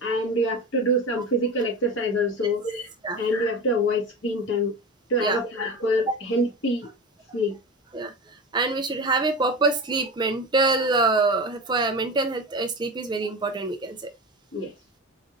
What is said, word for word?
and you have to do some physical exercise also, Yeah. and you have to avoid screen time to have a Yeah. proper healthy sleep. Yeah, and we should have a proper sleep. Mental uh, for mental health, uh, sleep is very important, we can say. Yes.